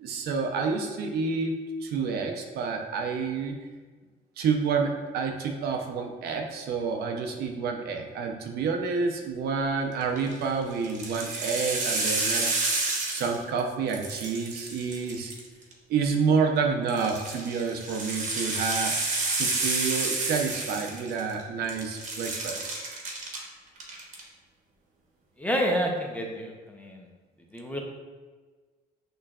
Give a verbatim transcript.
So I used to eat two eggs, but I took one. I took off one egg, so I just eat one egg. And to be honest, one arepa with one egg and then like some coffee and cheese is is more than enough. To be honest, for me to have to feel satisfied with a nice breakfast. Yeah, yeah, I can get you. I mean, they will